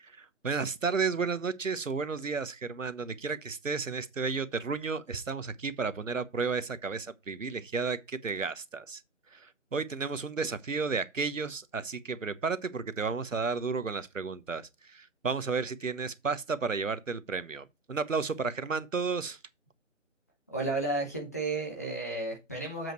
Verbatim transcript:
Buenas tardes, buenas noches o buenos días, Germán. Donde quiera que estés en este bello terruño, estamos aquí para poner a prueba esa cabeza privilegiada que te gastas. Hoy tenemos un desafío de aquellos, así que prepárate porque te vamos a dar duro con las preguntas. Vamos a ver si tienes pasta para llevarte el premio. Un aplauso para Germán, todos. Hola, hola gente. Eh, esperemos